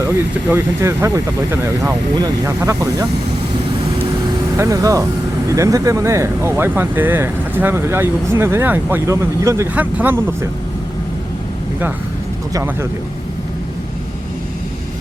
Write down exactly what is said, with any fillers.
여기 여기 근처에서 살고 있다고 했잖아요. 여기서 한 오 년 이상 살았거든요. 살면서 이 냄새 때문에 어, 와이프한테 같이 살면서 야 이거 무슨 냄새냐 막 이러면서 이런 적이 한 단 한 번도 없어요. 그러니까 걱정 안 하셔도 돼요.